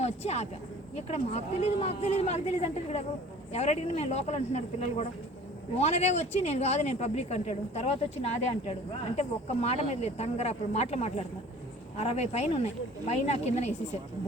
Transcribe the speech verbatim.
వచ్చి ఆపాం. ఇక్కడ మాకు తెలియదు మాకు తెలియదు మాకు తెలియదు అంటే ఇక్కడ ఎవరు అడిగినా మేము లోకల్ అంటున్నారు పిల్లలు కూడా. ఓనరే వచ్చి నేను కాదు నేను పబ్లిక్ అంటాడు, తర్వాత వచ్చి నాదే అంటాడు. అంటే ఒక్క మాట మీద లేదు, తంగర అప్పుడు మాటలు మాట్లాడుతున్నారు. అరవై పైన ఉన్నాయి, పైన కిందన వేసేసారు.